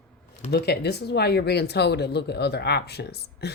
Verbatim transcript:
Look at, this is why you're being told to look at other options.